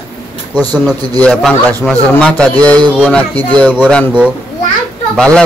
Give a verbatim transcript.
কচুর নতি দিয়ে পাঙ্গাস মাছের মাথা দিয়ে নাকি দিয়ে রানবো ভালো